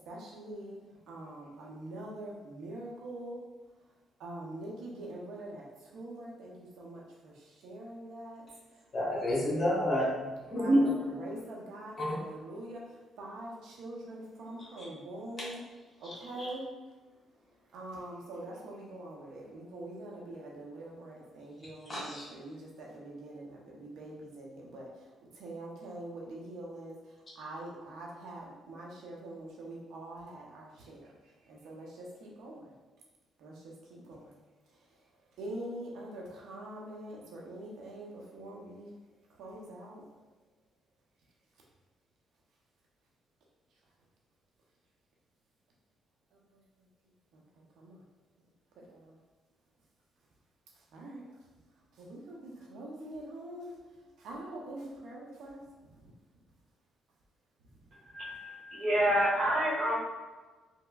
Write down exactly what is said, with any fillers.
especially um, another miracle. Um, Nikki getting rid of that tumor. Thank you so much for sharing that. The grace of God. By the grace of God. Hallelujah. Five children from her womb. Okay. Um, so that's where we going with it. We go, we're gonna be in a deliverance and healing ministry. We just at the beginning of it. We babies in it, but Tam came with the healings. I I've had my share of healing. I'm sure we've all had our share. And so let's just keep going. Let's just keep going. Any other comments or anything before we close out? Okay, come on. Put it on. All right. Well, we're going to be closing it home. Out. Any prayer requests? Yeah, I um.